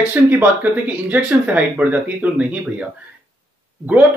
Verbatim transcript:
Injection की बात करते हैं कि इंजेक्शन से हाइट बढ़ जाती है, तो नहीं भैया। ग्रोथ